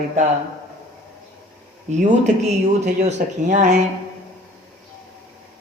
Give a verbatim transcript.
youth की youth जो सखियां हैं